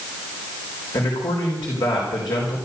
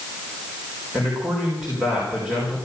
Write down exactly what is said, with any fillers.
And according to that the gentle